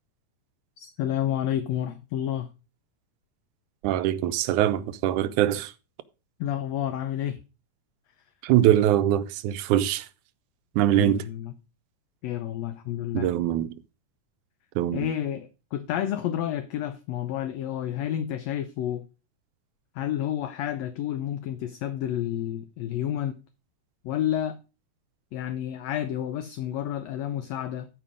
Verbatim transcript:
السلام عليكم ورحمة الله. وعليكم السلام ورحمة الله وبركاته. إيه الأخبار عامل إيه؟ الحمد لله والله زي الفل. نعمل ايه انت؟ الحمد لله. خير والله الحمد لله. دوما دوما. إيه كنت عايز أخد رأيك كده في موضوع ال إيه آي. هل أنت شايفه، هل هو حاجة تول ممكن تستبدل الهيومن، ولا يعني عادي هو بس مجرد أداة مساعدة